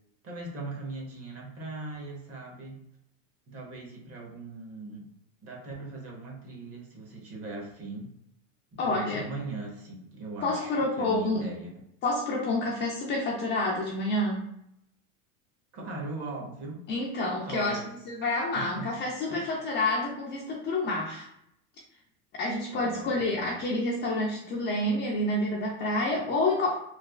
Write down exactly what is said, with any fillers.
Talvez dar uma caminhadinha na praia, sabe? Talvez ir pra algum. Dá até pra fazer alguma trilha, se você tiver afim. Talvez de Olha, manhã, assim, eu posso acho que é a propor minha um, ideia. posso propor um café superfaturado de manhã? Claro, óbvio. Então, que eu acho que Top. você vai amar. Um café superfaturado com vista para o mar. A gente pode escolher aquele restaurante do Leme, ali na beira da praia, ou em qual-